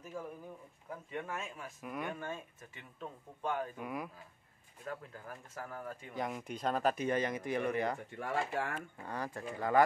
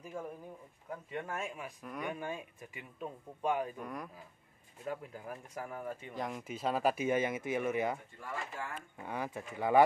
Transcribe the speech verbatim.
Nanti kalau ini kan dia naik mas, hmm. dia naik jadi entung pupa itu. Hmm. Nah, kita pindahkan ke sana tadi mas. Yang di sana tadi ya, yang itu ya lur ya. Jadi lalat kan? Nah, jadi lalat.